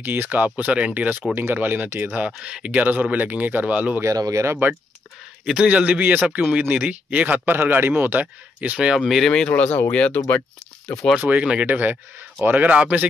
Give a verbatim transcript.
कि इसका आपको सर एंटी रस्ट कोटिंग करवा लेना चाहिए था, ग्यारह सौ रुपये लगेंगे करवा लो वगैरह वगैरह। बट इतनी जल्दी भी ये सब की उम्मीद नहीं थी, एक हाथ पर हर गाड़ी में होता है, इसमें अब मेरे में ही थोड़ा सा हो गया तो बट ऑफ कोर्स वो एक नेगेटिव है। और अगर आप में से